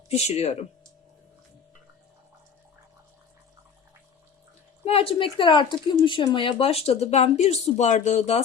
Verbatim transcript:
pişiriyorum. Mercimekler artık yumuşamaya başladı. Ben bir su bardağı da